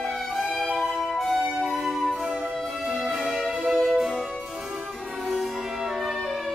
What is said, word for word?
(no speech)